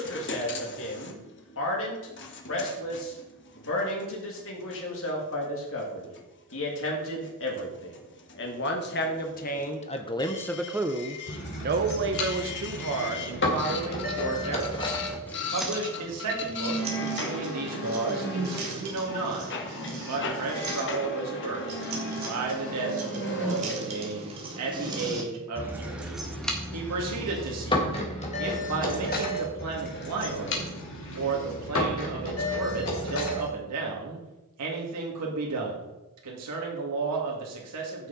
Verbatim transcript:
said of him, ardent, restless, burning to distinguish himself by discovery, he attempted everything, and once having obtained a glimpse of a clue, no labor was too hard in following or verifying. Published his second book concealing these laws in sixteen oh nine, but fresh trouble was averted by the death of Alphonse Daudet at the age of thirty. He proceeded to see if by making the planet lively, or the plane of its orbit tilt up and down, anything could be done concerning the law of the successive